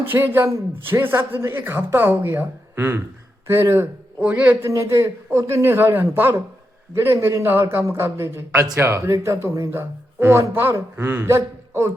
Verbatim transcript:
छः जन छः सत्त दिन एक हफ्ता हो गया फिर ਉਹ ਜਿਹੜੇ ਤਿੰਨੇ ਤੇ ਉਹ ਤਿੰਨੇ ਸਾਰੇ ਅਨਪੜ੍ਹ ਜਿਹੜੇ ਮੇਰੇ ਨਾਲ ਕੰਮ ਕਰਦੇ ਤੇ ਅੱਛਾ ਪਲੇਟਾਂ ਧੋਣੇ ਦਾ ਉਹ ਅਨਪੜ੍ਹ ਜਦ ਉਹ